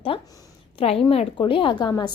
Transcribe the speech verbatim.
Fry ಮಾಡ್ಕೊಳ್ಳಿ. ಆಗ ಮಸಾಲೆ